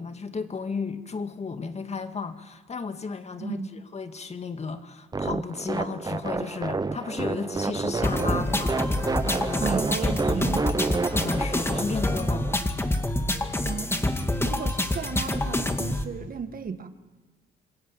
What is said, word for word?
嘛，就是对公寓住户免费开放，但是我基本上就会只嗯。会去那个跑步机，然后只会就是它不是有一个机器是先拉的嘛，然后洗那个衣服，或者是就是练过吗？如果是现拉的话，可能是练背吧。